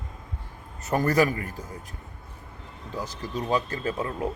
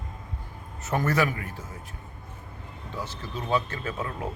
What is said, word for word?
সংবিধান গৃহীত হয়েছিল। কিন্তু আজকে দুর্ভাগ্যের ব্যাপার হলো